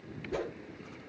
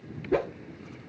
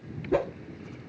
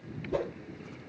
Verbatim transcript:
(no speech)